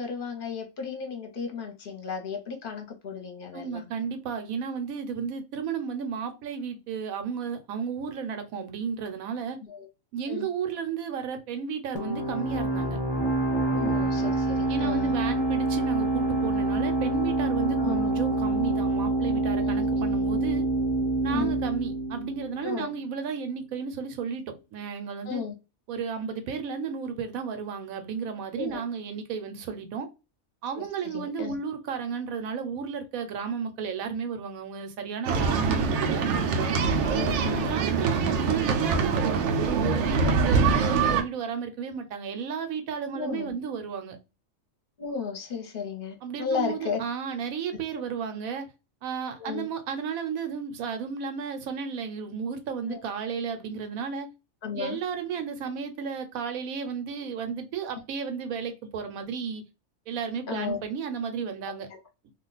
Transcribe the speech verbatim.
வருவாங்க எப்படின்னு நீங்க தீர்மானிச்சீங்களா? அது எப்படி கணக்கு போடுவீங்க ஆமா, அதெல்லாம்? கண்டிப்பா. ஏன்னா வந்து இது வந்து திருமணம் வந்து மாப்பிள்ளை வீட்டு அவங்க அவங்க ஊர்ல நடக்கும் அப்படின்றதுனால, ம். எங்க ம். ஊர்ல இருந்து வர்ற பெண் வீட்டார் வந்து கம்மியா இருந்தாங்க. ஓ! சரி, சரி. ஏன்னா ஆ. வந்து வேன் பிடிச்சு நாங்க கூட்டு போனனால, பெண் வீட்டார் வந்து ஆமா. கொஞ்சம் கம்மி தான். மாப்பிள்ளை வீட்டார கணக்கு ம். பண்ணும்போது, நாங்க ம். கம்மி. அப்படிங்கிறதுனால ஓ! நாங்க இவ்வளோதான் எண்ணிக்கைன்னு சொல்லி சொல்லிட்டோம். அ எங்க வந்து ம். ஒரு ஐம்பது பேர்லேருந்து நூறு பேர் தான் வருவாங்க அப்படிங்கிற மாதிரி ம். நாங்க எண்ணிக்கை வந்து சொல்லிட்டோம். சரி, அவங்களுக்கு சரி. வந்து அ. உள்ளூர்க்காரங்கன்றதுனால, ஊர்ல இருக்க கிராம மக்கள் எல்லாருமே வருவாங்க. அவங்க சரியான கிராமம் இல்ல. கிராமத்துல வந்து பார்த்தீங்கன்னா, எல்லாருமே வருவாங்க. ஒரு ஒரு வீடு இந்த வீடு, இந்த வீடு வராம இருக்கவே மாட்டாங்க. எல்லா வீட்டாளுங்களுமே ஓ! வந்து வருவாங்க. ஓ! சரி, சரிங்க. அப்படி நல்லா இருக்கும்போது இருக்கு. ஆ நெறைய பேர் வருவாங்க. ஆ அந்த ம். மா அதனால வந்து அதுவும் ச அதுவும் இல்லாம சொன்னேன்ல, எங்களுக்கு முகூர்த்தம் வந்து ம். காலையில அப்படிங்கிறதுனால, ஆமா. எல்லாருமே அந்த சமயத்துல காலையிலேயே வந்து வந்துட்டு, அப்படியே வந்து வேலைக்கு போற மாதிரி எல்லாருமே ஓ! பிளான் பண்ணி அந்த மாதிரி வந்தாங்க.